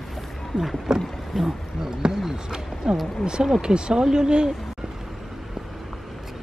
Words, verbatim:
No, no. No, no, no, solo che sogliole.